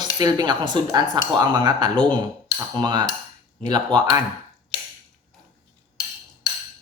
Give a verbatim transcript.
silbing akong sudan sa ako ang mga talong, sa akong mga nilapuan.